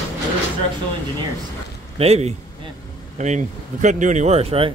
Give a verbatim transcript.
We're structural engineers. Maybe. Yeah. I mean, we couldn't do any worse, right?